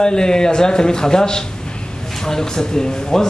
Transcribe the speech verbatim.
להזיה תלמיד חדש, היה לו קצת רוז.